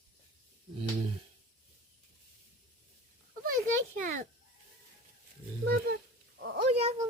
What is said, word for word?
Hmm. Apa guys? Hmm. Baba, oh ya.